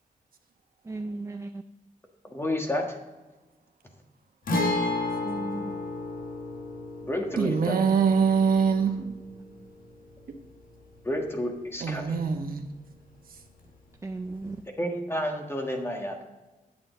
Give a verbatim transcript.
Mm, Who is that? Breakthrough is coming. Amen. Breakthrough is coming. Amen. Amen.